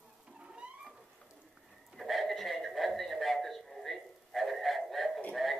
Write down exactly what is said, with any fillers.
If I could change one thing about this movie, I would have let the